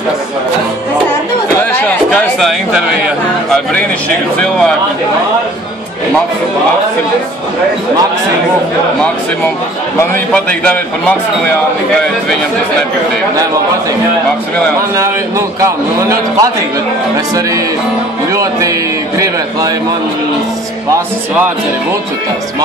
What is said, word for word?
Trešā skaistā intervija ar brīnišķīgu cilvēku. Maksimu. Maksimu. Maksimu. Man viņa patīk devēt par Maksimiliānu, bet viņam tas nepatīk. Nē, man patīk. Maksimiliāns. Man, nu kā, man ļoti patīk, bet es arī ļoti gribētu, lai man pasas vārds arī būtu tās.